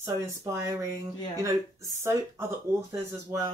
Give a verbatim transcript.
so inspiring. Yeah. You know, so other authors as well.